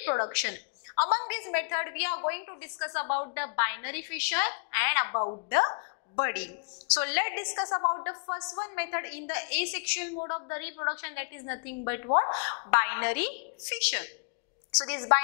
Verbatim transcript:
production. Among this method, we are going to discuss about the binary fission and about the budding. So let's discuss about the first one method in the asexual mode of the reproduction, that is nothing but what? Binary fission. So this binary